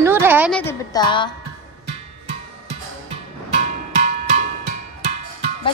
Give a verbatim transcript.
नू रहने दे बेटा।